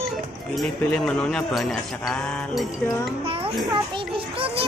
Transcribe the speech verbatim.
Pilih-pilih menunya banyak sekali.